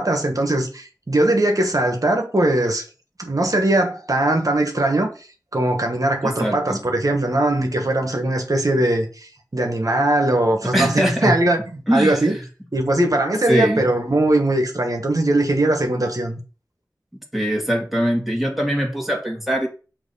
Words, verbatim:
Entonces, yo diría que saltar, pues, no sería tan, tan extraño como caminar a cuatro patas, Exacto. por ejemplo, ¿no? Ni que fuéramos alguna especie de, de animal o, pues, no sé, algo, algo así. Y pues sí, para mí sería, Sí. pero muy, muy extraño. Entonces yo elegiría la segunda opción. Sí, exactamente. Yo también me puse a pensar